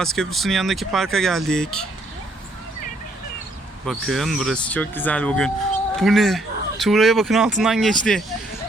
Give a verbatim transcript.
Boğaz Köprüsü'nün yanındaki parka geldik. Bakın burası çok güzel bugün. Bu ne? Tuğra'ya bakın, altından geçti.